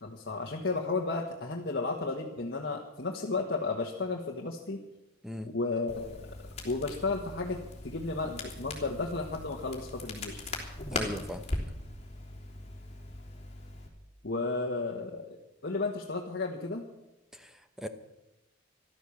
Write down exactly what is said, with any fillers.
لا صح، عشان كده بحاول بقى اهندل العطله دي بان انا في نفس الوقت ابقى بشتغل في دراستي امم و... وبشتغل في حاجه تجيب لي مد- مصدر دخل لحد ما اخلص فتره الجيش. ايوه فاهم. و قول لي بقى، انت اشتغلت حاجه قبل كده؟